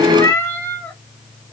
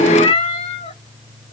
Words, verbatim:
(no speech)